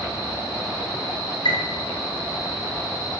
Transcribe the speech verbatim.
(no speech)